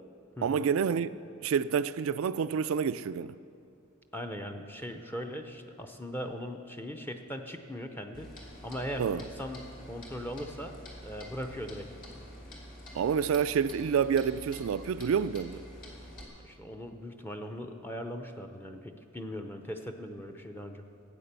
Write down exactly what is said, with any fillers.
Hı Ama hı. gene hani şeritten çıkınca falan kontrolü sana geçiyor gene. Aynen yani şey şöyle işte aslında onun şeyi şeritten çıkmıyor kendi ama eğer Ha. insan kontrolü alırsa e, bırakıyor direkt. Ama mesela şerit illa bir yerde bitiyorsa ne yapıyor? Duruyor mu bir anda? İşte onu büyük ihtimalle onu ayarlamışlar yani pek bilmiyorum ben test etmedim öyle bir şey daha önce.